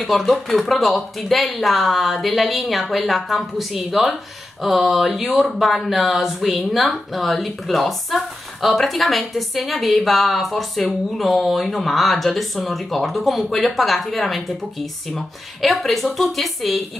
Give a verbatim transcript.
ricordo più, prodotti della, della linea quella Campus Idol, uh, gli Urban Swin uh, Lip Gloss. Uh, praticamente se ne aveva forse uno in omaggio, adesso non ricordo, comunque li ho pagati veramente pochissimo e ho preso tutti e sei i